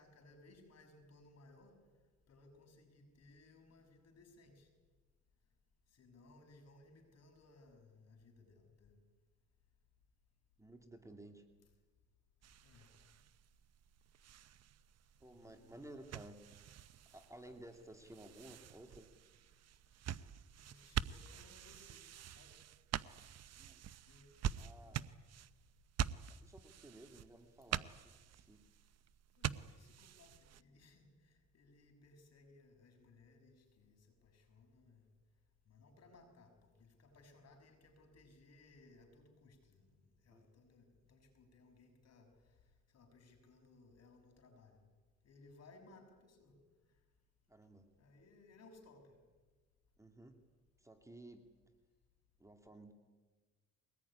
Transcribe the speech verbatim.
cada vez mais um plano maior para ela conseguir ter uma vida decente. Senão eles vão limitando a, a vida dela. Tá? Muito dependente. Pô, maneiro, cara. A, além dessa, tá assistindo alguma outra? Ah, só por você mesmo, já me falaram. Sim. Ele, ele persegue as mulheres que se apaixonam, né? Mas não pra matar, porque ele fica apaixonado e ele quer proteger a todo custo. Ela, então, então, tipo, tem alguém que tá, sei lá, prejudicando ela no trabalho. Ele vai e mata a pessoa. Caramba. Aí ele é um stalker. Uhum. Só que de uma forma